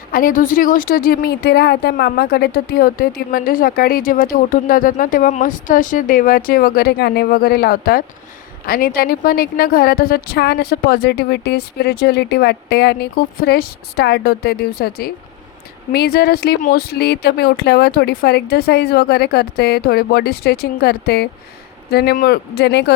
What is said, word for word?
आणि दुसरी गोष्ट जी मी इथे राहते मामाकडे तर ती होते ती म्हणजे सकाळी जेव्हा ते उठून जातात ना तेव्हा मस्त असे देवाचे वगैरे गाणे वगैरे लावतात आणि त्यांनी पण एक ना घरात असं छान असं पॉझिटिव्हिटी स्पिरिच्युअलिटी वाटते आणि खूप फ्रेश स्टार्ट होते दिवसाची. मी जर असली मोस्टली तर मी उठल्यावर थोडीफार एक्सरसाइज वगैरे करते, थोडी बॉडी स्ट्रेचिंग करते जेणे जेणेकरून